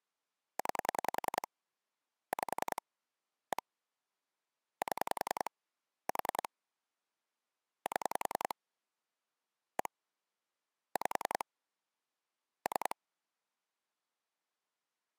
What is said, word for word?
(no speech)